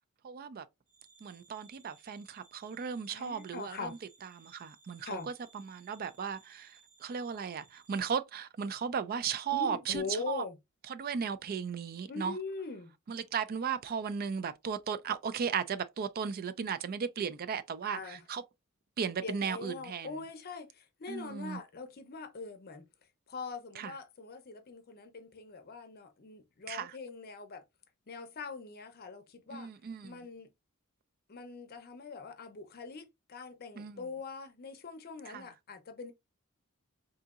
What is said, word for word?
เพราะว่าแบบ เหมือนตอนที่แบบแฟนคลับเขาเริ่มอชา อบ หรือว่าคเร่ิ่ะ ๆ มติดตามอะค่ะ เหมือนเขคา่ก็ะ จะประมาณว่าแบบว่า เขาเรียกว่าอะไรอะ เหมือนเขา เหมือนเขาแบบว่าชอืม อบ โอชื่้ นชอบ เพราะด้วยแนวเพลงนี้อืเนาะ ม มันเลยกลายเป็นว่า พอวันหนึ่งแบบตัวตน อ้าว โอเค อาจจะแบบตัวตนศิลปินอาจจะไม่ได้เปลี่ยนก็ได้ แต่ว่าอา เขาเปลี่ยนไปเปเปลี็่ยนแนวอื่นแทน โอ๊ย ใช่ แนอ่ืนอนว่า ม เราคิดว่า เออ เหมือนพอสมมุคติ่ว่า ะ สมมุติว่าศิลปินคนนั้นเป็นเพลงแบบว่าเนาะ อืม ร้คอง่เพะ ลงแนวแบบแนวเศร้า อย่างเงี้ยค่ะ เราคิดอว่าืม ๆ มัน มันจะทำให้แบบว่า อ่า บุคลิก การแต่งอืม ตัวในช่วง ๆ นั้คน่ะ อะ อาจจะเป็น